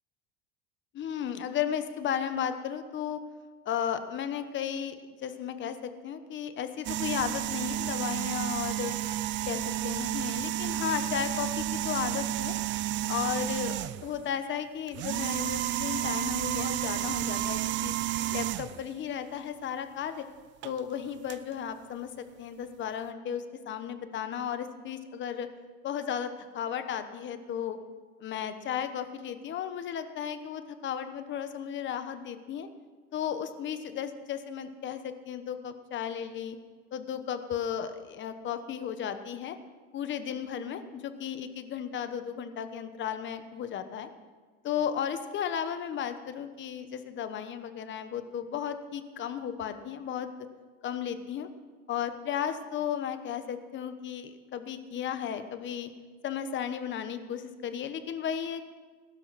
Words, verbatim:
हुँ, अगर मैं इसके बारे में बात करूँ तो अ, मैंने कई जैसे मैं कह सकती हूँ कि ऐसी तो कोई आदत नहीं है, दवाइयाँ और कह सकते हैं नहीं है। लेकिन हाँ, चाय-कॉफ़ी की तो आदत है और होता ऐसा है कि जो है स्क्रीन टाइम है वो बहुत ज़्यादा हो जाता है क्योंकि लैपटॉप पर ही रहता है सारा कार्य, तो वहीं पर जो है आप समझ सकते हैं दस बारह घंटे उसके सामने बिताना और इस बीच अगर बहुत ज़्यादा थकावट आती है तो मैं चाय-कॉफ़ी लेती हूँ और मुझे लगता है कि वो थकावट में थोड़ा-सा मुझे राहत देती हैं। तो उस बीच जैस जैसे मैं कह सकती हूँ दो कप चाय ले ली, तो दो कप अ, कॉफ़ी हो जाती है पूरे दिन भर में, जो कि एक एक घंटा दो दो घंटा के अंतराल में हो जाता है। तो और इसके अलावा मैं बात करूँ कि जैसे दवाइयाँ वग़ैरह हैं, वो तो बहुत ही कम हो पाती हैं, बहुत कम लेती हूँ और प्रयास तो मैं कह सकती हूँ कि कभी किया है, कभी समय सारणी बनाने की कोशिश करी है, लेकिन वही है